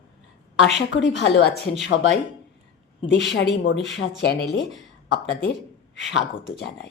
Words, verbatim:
আশা করি ভালো আছেন সবাই। দিশারি মনীষা চ্যানেলে আপনাদের স্বাগত জানাই।